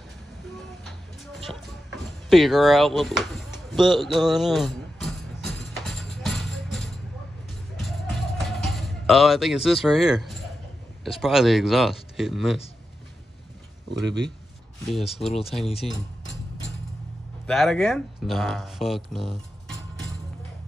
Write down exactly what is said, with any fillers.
Figure out what the fuck going on. Oh, I think it's this right here. It's probably the exhaust hitting this. Would it be? Be this little tiny thing. That again? No, nah. Fuck no.